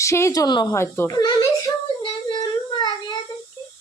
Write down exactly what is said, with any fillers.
সেই জন্য হয়তো।